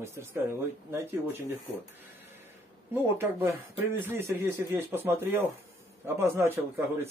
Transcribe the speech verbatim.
Мастерская найти очень легко. Ну вот как бы привезли, Сергей Сергеевич посмотрел, обозначил, как говорится,